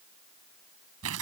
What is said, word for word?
(no speech)